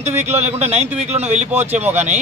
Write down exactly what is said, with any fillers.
week లో లేకుంటే ninth week లో వెళ్ళిపోవచ్చేమో కానీ